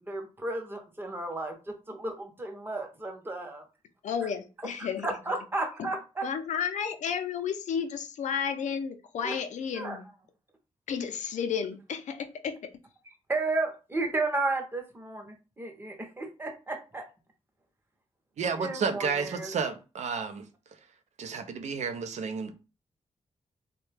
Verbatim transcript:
their presence in our life just a little too much sometimes. Oh, yes. Well, hi, Ariel. We see you just slide in quietly and he just slid in. Ariel, you doing all right this morning? You, you... Yeah, what's Good up, morning, guys? What's Ariel. up? Um, just happy to be here and listening.